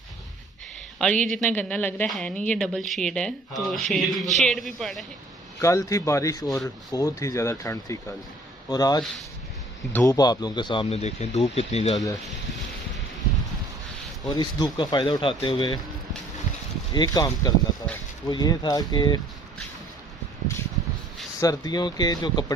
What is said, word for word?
और ये जितना गंदा लग रहा है नहीं, ये डबल शेड है। हाँ, तो शेड भी शेड भी पड़ा है। कल थी बारिश और बहुत ही ज़्यादा ठंड थी कल, और आज धूप आप लोगों के सामने देखें, धूप कितनी ज़्यादा है। और इस धूप का फ़ायदा उठाते हुए एक काम करना था, वो ये था कि सर्दियों के जो कपड़े